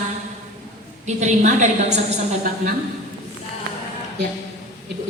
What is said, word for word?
diterima dari bab satu sampai bab enam? Ya, Ibu.